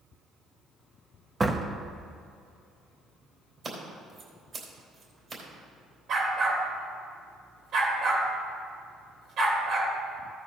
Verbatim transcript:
(no speech)